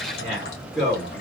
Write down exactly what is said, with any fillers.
Now, go.